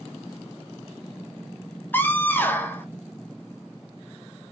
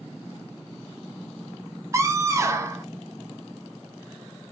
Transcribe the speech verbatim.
(no speech)